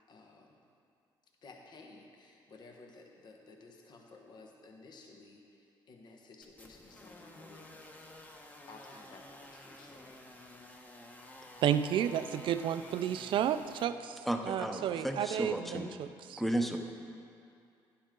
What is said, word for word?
um, that pain, whatever the, the, the discomfort was initially in that situation. Thank you. That's a good one, Felicia. Chucks? Okay, uh, um, sorry, thank you so much. Greetings.